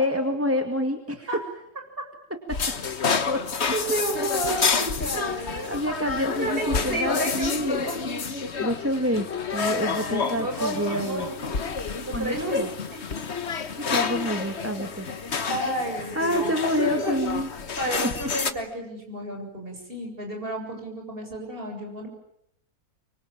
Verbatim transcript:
Eu vou morrer, morri. A minha cabeça vai pegar aqui. Deixa eu ver. Eu vou tentar seguir ela. Tá bom mesmo. Ah, você. Ah, você morreu sim. Olha, eu vou aproveitar que a gente morreu no comecinho. Vai demorar um pouquinho pra começar o áudio, mano.